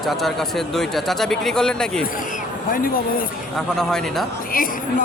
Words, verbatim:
চাচার কাছে দুইটা। চাচা বিক্রি করলেন নাকি? হয়নি বাবা, এখনো হয়নি না।